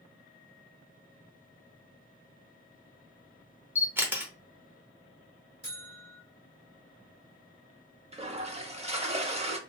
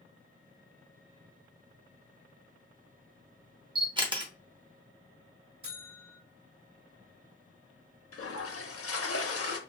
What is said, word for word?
(no speech)